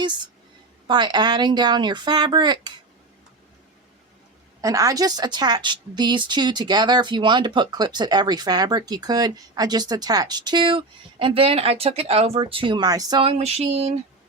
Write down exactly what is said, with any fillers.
by adding down your fabric. And I just attached these two together. If you wanted to put clips at every fabric, you could. I just attached two. And then I took it over to my sewing machine